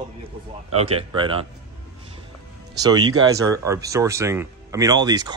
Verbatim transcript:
All the vehicles locked. Okay, right on. So you guys are, are sourcing, I mean, all these cars